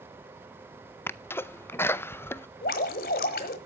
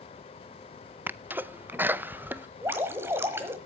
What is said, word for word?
(no speech)